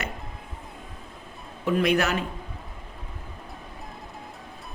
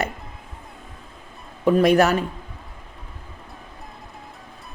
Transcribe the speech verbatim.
உண்மைதானே?